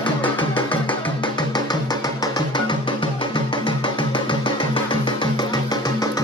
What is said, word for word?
(no speech)